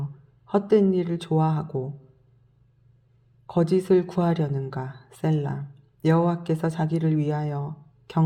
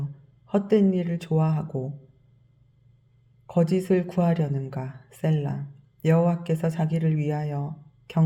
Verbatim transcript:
헛된 일을 좋아하고 거짓을 구하려는가? 셀라. 여호와께서 자기를 위하여